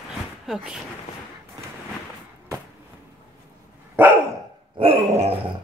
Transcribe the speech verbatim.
Okay.